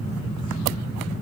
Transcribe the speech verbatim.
(no speech)